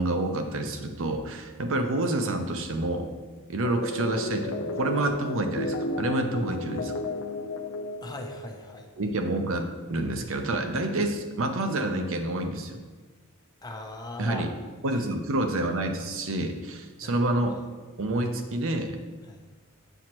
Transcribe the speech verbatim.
が多かったりすると、やっぱり保護者さんとしてもいろいろ口を出したいと、これもやった方がいいんじゃないですか、あれもやった方がいいんじゃないですか、はいはいはい、意見も多くなるんですけど、ただ大体的外れの意見が多いんですよ。あやはり保護者さんのプロではないですし、その場の思いつきで